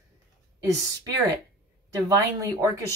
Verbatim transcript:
is spirit, divinely orchestrated.